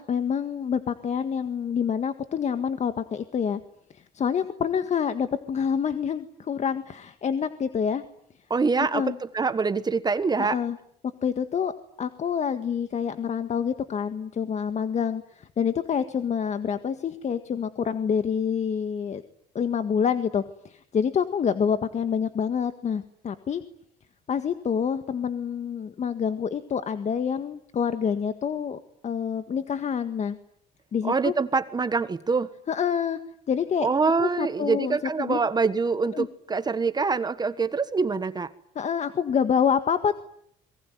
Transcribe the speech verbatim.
memang berpakaian yang di mana aku tuh nyaman kalau pakai itu ya. Soalnya aku pernah Kak dapat pengalaman yang kurang enak gitu ya. Oh iya, apa Heeh. tuh Kak? Boleh diceritain nggak? Heeh, waktu itu tuh aku lagi kayak ngerantau gitu kan, cuma magang dan itu kayak cuma berapa sih, kayak cuma kurang dari lima bulan gitu. Jadi tuh aku nggak bawa pakaian banyak banget. Nah, tapi pas itu temen magangku itu ada yang keluarganya tuh, eee, nikahan. Nah, di Oh, situ di tempat magang itu? heeh, jadi kayak kita Oh, satu jadi Kakak satu nggak bawa baju mhm. untuk ke acara nikahan? Oke oke, terus gimana Kak? Heeh, aku nggak bawa apa-apa